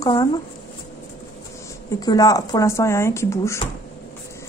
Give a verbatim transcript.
quand même. Et que là, pour l'instant, il n'y a rien qui bouge.